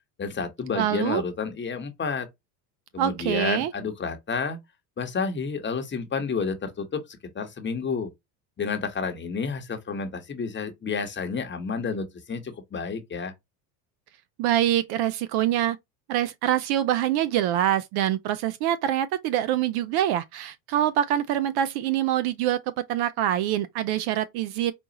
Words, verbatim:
dan satu bagian Lalu? larutan I E empat. Kemudian Oke. aduk rata, basahi, lalu simpan di wadah tertutup sekitar seminggu. Dengan takaran ini, hasil fermentasi bisa biasanya aman dan nutrisinya cukup baik ya. Baik, resikonya, res rasio bahannya jelas dan prosesnya ternyata tidak rumit juga ya. Kalau pakan fermentasi ini mau dijual ke peternak lain, ada syarat izin